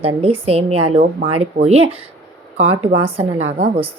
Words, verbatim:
దండి సేమ్యాలో మాడిపోయి కాటు వాసనలాగా వస్తుంది.